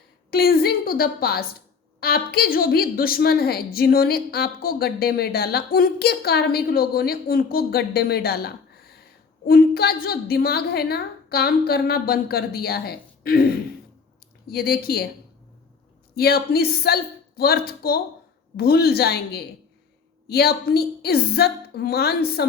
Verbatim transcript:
Cleansing to the past, आपके जो भी दुश्मन हैं जिन्होंने आपको गड्ढे में डाला, उनके कार्मिक लोगों ने उनको गड्ढे में डाला, उनका जो दिमाग है ना काम करना बंद कर दिया है। ये देखिए, ये अपनी सेल्फ वर्थ को भूल जाएंगे, ये अपनी इज्जत मान